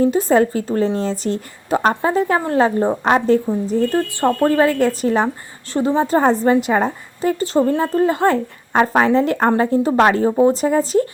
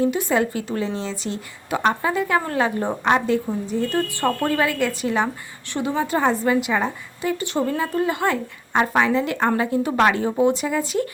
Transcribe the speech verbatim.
কিন্তু সেলফি তুলে নিয়েছি। তো আপনাদের কেমন লাগলো? আর দেখুন, যেহেতু সপরিবারে গেছিলাম, শুধুমাত্র হাজব্যান্ড ছাড়া, তো একটু ছবি না তুললে হয়। আর ফাইনালি আমরা কিন্তু বাড়িও পৌঁছে গেছি।